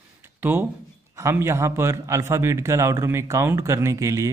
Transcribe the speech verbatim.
तो हम यहाँ पर अल्फ़ाबेटिकल ऑर्डर में काउंट करने के लिए